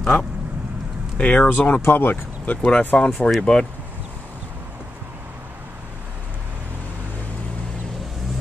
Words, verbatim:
Oh, hey Arizona Public, look what I found for you, bud.